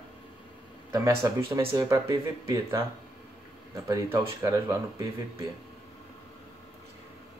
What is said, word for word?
Também essa build também serve pra P V P, tá? Dá pra deitar os caras lá no P V P.